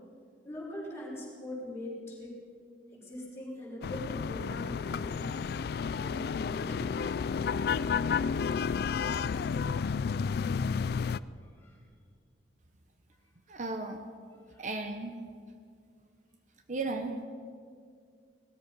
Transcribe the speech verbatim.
Local transport made trip existing and a bit Uh, and you know